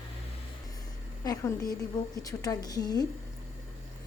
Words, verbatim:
এখন দিয়ে দিব কিছুটা ঘি।